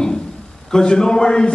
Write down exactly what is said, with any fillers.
Because you know where he's